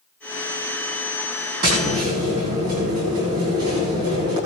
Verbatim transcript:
(no speech)